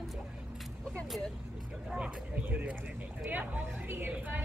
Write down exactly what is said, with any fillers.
Looking good. Yeah.